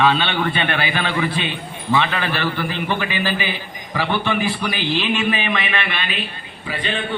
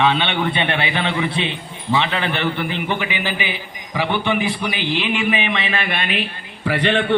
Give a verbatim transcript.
అన్నల గురించి అంటే రైతన్న గురించి మాట్లాడడం జరుగుతుంది. ఇంకొకటి ఏంటంటే ప్రభుత్వం తీసుకునే ఏ నిర్ణయం అయినా కానీ ప్రజలకు